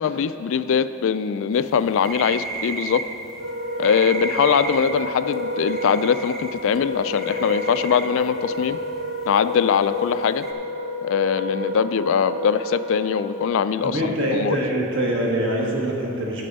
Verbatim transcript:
بريف بريف ديت بنفهم العميل عايز ايه بالظبط. آه، بنحاول على قد ما نقدر نحدد التعديلات اللي ممكن تتعمل، عشان احنا ما ينفعش بعد ما نعمل تصميم نعدل على كل حاجة، آه، لأن ده بيبقى ده بحساب تاني وبيكون العميل طب أصلا انت انت مقرف. انت يعني عايز اقول لك انت مش